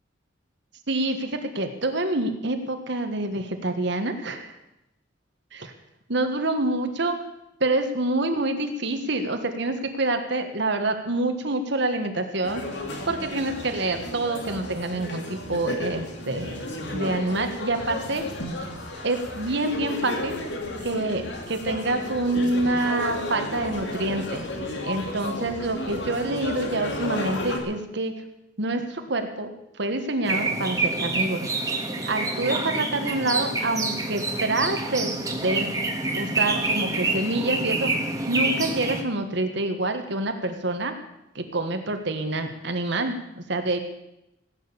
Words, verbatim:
Sí, fíjate que tuve mi época de vegetariana. No duró mucho, pero es muy, muy difícil. O sea, tienes que cuidarte, la verdad, mucho, mucho la alimentación, porque tienes que leer todo, que no tenga ningún tipo este, de animal. Y aparte, es bien, bien fácil que, que tengas una falta de nutrientes. Entonces, lo que yo he leído ya últimamente es que nuestro cuerpo fue diseñado para ser carnívoro. Al tú dejar la carne a un lado, aunque trates de usar como que semillas y eso, nunca llegas a nutrirte igual que una persona que come proteína animal. O sea, de